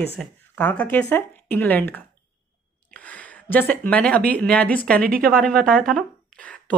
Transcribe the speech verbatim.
Case है। कहाँ का केस है? इंग्लैंड का। जैसे मैंने अभी न्यायाधीश कैनेडी के बारे में बताया था ना, तो